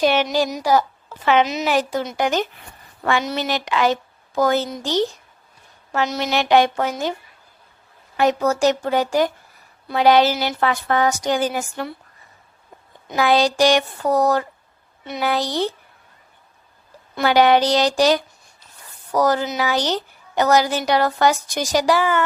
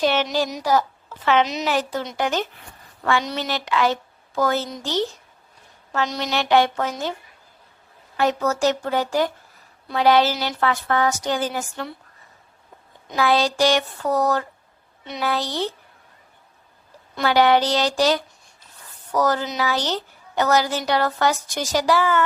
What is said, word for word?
చేయండి, ఎంత ఫన్ అవుతుంటుంది. వన్ మినిట్ అయిపోయింది వన్ మినిట్ అయిపోయింది అయిపోతే ఇప్పుడైతే మా డాడీ నేను ఫాస్ట్ ఫాస్ట్గా తినేస్తున్నాం. నా అయితే ఫోర్ ఉన్నాయి, మా డాడీ అయితే ఫోర్ ఉన్నాయి. ఎవరు తింటారో ఫస్ట్ చూసేద్దాం.